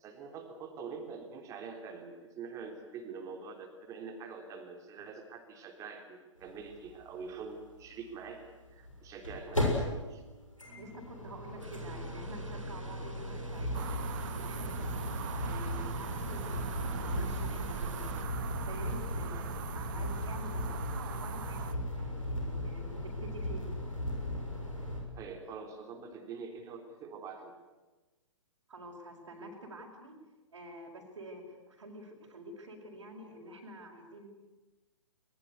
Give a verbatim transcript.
عايزين نحط خطة ونبدأ نمشي عليها فعلا بحيث إن إحنا نستفيد من الموضوع ده بما إن الحاجة قدامنا بس لازم حد يشجعك تكملي فيها أو يكون شريك معاك يشجعك ما تنساش. لسه كنت هقول لك كده عايزين نرجع طيب خلاص هظبط الدنيا كده واتفق وابعتلك. خلاص هستناك تبعتلي آه بس خلي خليك فاكر يعني ان احنا عايزين